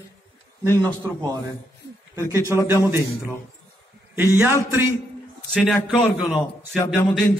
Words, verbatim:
nel nostro cuore, perché ce l'abbiamo dentro. E gli altri se ne accorgono se abbiamo dentro